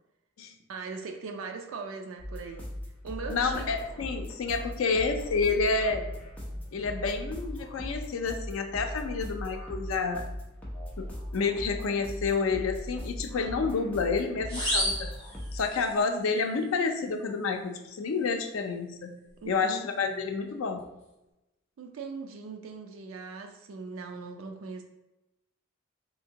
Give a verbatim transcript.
Mas eu sei que tem vários covers, né, por aí. O meu Não, time... é, sim, sim, é porque esse, ele é, ele é bem reconhecido, assim, até a família do Michael já meio que reconheceu ele, assim, e tipo, ele não dubla, ele mesmo canta. Só que a voz dele é muito parecida com a do Michael, tipo, você nem vê a diferença. Eu acho o trabalho dele muito bom. Entendi, entendi. Ah, sim, não, não, não conheço